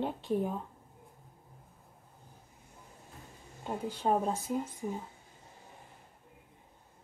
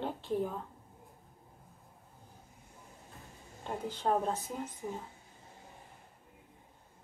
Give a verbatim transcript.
Aqui, ó. Pra deixar o bracinho assim, ó.